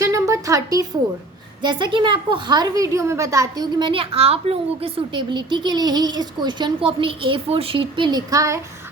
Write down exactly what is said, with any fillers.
Question number thirty four, जैसा कि मैं आपको हर वीडियो में बताती हूँ कि मैंने आप लोगों के सूटेबिलिटी के लिए ही इस क्वेश्चन को अपनी ए फोर शीट पे लिखा है।